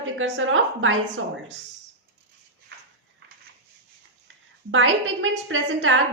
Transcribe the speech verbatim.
precursor of bile salts. Bile pigments present are